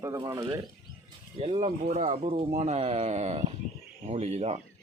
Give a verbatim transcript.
பிரதமானது எல்லாம் பூரா அபூர்வமான மூலிகை தான்.